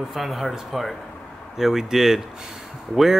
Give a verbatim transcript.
We found the hardest part. Yeah, we did. Where